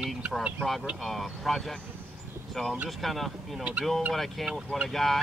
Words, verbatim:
needing for our progress uh, project. So I'm just kind of, you know, doing what I can with what I got.